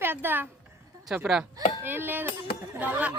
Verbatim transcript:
పెద్ద చెప్పరా ఏం లేదు